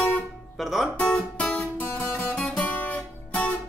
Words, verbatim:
Perdón.